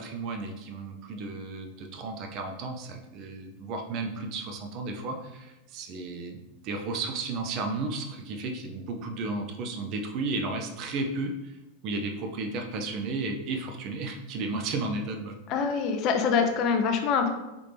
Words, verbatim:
patrimoine et qui ont plus de de trente à quarante ans, ça heu, voire même plus de soixante ans des fois, c'est des ressources financières monstres qui fait que beaucoup d'entre eux sont détruits et il en reste très peu où il y a des propriétaires passionnés et et fortunés qui les maintiennent en état de meubles. Ah oui, ça ça doit être quand même vachement imp